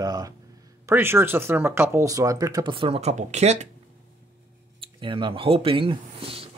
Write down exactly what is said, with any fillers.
Uh, pretty sure it's a thermocouple, so I picked up a thermocouple kit, and I'm hoping,